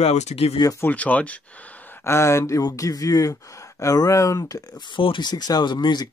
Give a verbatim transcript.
hours to give you a full charge, and it will give you around forty-six hours of music